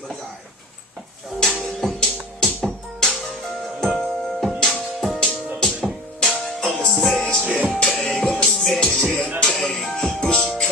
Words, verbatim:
Bazai. I'ma smash that thing, I'ma smash that thing.